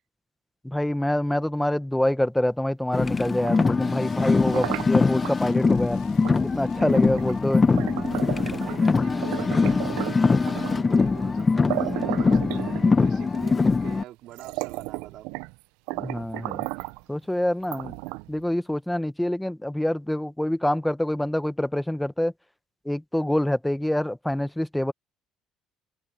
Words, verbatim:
भाई मैं मैं तो तुम्हारे दुआ ही करता रहता हूँ भाई, तुम्हारा निकल जाए यार, लेकिन भाई भाई होगा, एयरफोर्स का पायलट होगा यार, कितना अच्छा लगेगा बोलते हुए। किसी को ये सुन के यार बड़ा अफसर बना, बताओ। हाँ भाई, सोचो यार ना, देखो ये सोचना नहीं चाहिए, लेकिन अब यार देखो कोई भी काम करता है, कोई बंदा कोई प्रिपरेशन करता है, एक तो गोल रहता है कि यार फाइनेंशियली स्टेबल।